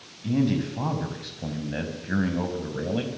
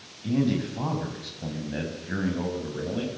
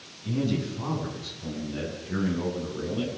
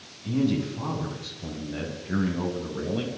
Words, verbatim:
And a father explained that peering over the railing